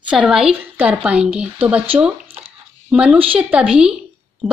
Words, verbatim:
Survive कर पाएंगे। तो बच्चों, मनुष्य तभी